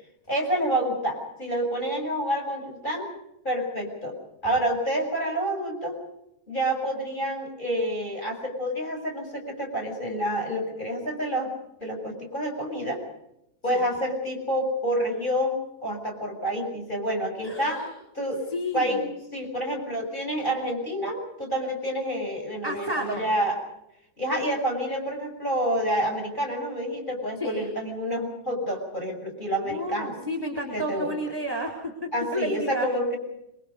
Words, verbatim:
Esa les va a gustar. Si los ponen a ellos a jugar con Just-Dance, perfecto. Ahora, ustedes para los adultos ya podrían eh, hacer, podrías hacer, no sé qué te parece, la, lo que querías hacer de los, de los puesticos de comida, puedes hacer tipo por región o hasta por país. Dices, bueno, aquí está tu sí. país. Si, por ejemplo, tienes Argentina, tú también tienes eh, familia, y, y de familia, por ejemplo, de americana, ¿no? Me dijiste, puedes sí. poner también unos hot dogs, por ejemplo, estilo americano. Oh, sí, me encantó, qué buena idea. Así, esa como que